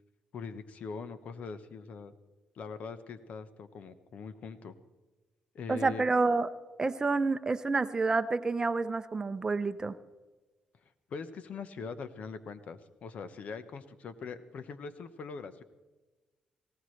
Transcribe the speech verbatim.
jurisdicción o cosas así, o sea, la verdad es que estás todo como, como muy junto. O sea, Eh, pero ¿es un, es una ciudad pequeña o es más como un pueblito? pero es que es una ciudad al final de cuentas, o sea, si hay construcción, pero, por ejemplo, esto fue lo gracioso.